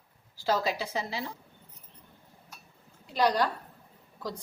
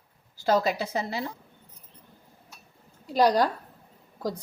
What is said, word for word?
Stove కట్టేసాను నేను. ఇలాగా